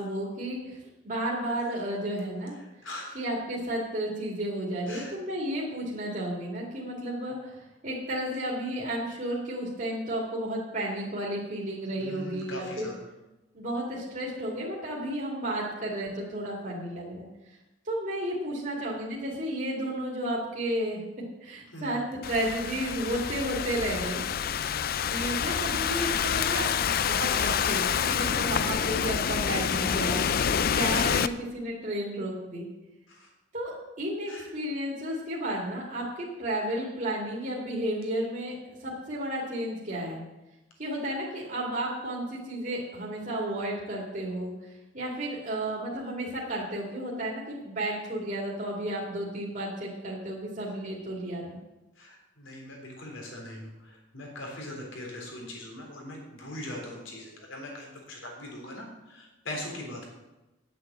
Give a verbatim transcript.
हो कि बार-बार अ, जो है ना कि आपके साथ चीज़ें हो जा रही है। तो मैं ये पूछना चाहूँगी ना कि मतलब एक तरह से अभी आई एम श्योर कि उस टाइम तो आपको बहुत पैनिक वाली फीलिंग रही होगी हुँ, या काफ़ी फिर ज़्यादा। बहुत स्ट्रेस्ड हो गए, बट अभी हम बात कर रहे हैं तो थोड़ा फनी लग रहा है। तो मैं ये पूछना चाहूँगी ना, जैसे ये दोनों जो आपके हुँ। साथ ट्रेजेडीज़ होते-होते रहे, ये कभी आपको ना बहुत लगे कि जैसे वहाँ पे भी आपका बैग नहीं मिला, यहाँ पे भी किसी ने ट्रेन रोक दी। तो इन एक्सपीरियंसेस के बाद ना आपके ट्रैवल प्लानिंग या बिहेवियर में सबसे बड़ा चेंज क्या है? कि होता है ना कि अब आप कौन सी चीज़ें हमेशा अवॉइड करते हो या फिर अ, मतलब हमेशा करते हो, कि होता है ना कि बैग छूट गया था तो अभी आप दो तीन बार चेक करते हो कि सब ले तो लिया ना? नहीं, मैं बिल्कुल वैसा नहीं हूँ। मैं काफ़ी ज़्यादा केयरलेस हूँ इन चीज़ों में और मैं भूल जाता हूँ चीज़ें। अगर मैं कहीं पे कुछ रख भी दूँगा ना, पैसों की बात है,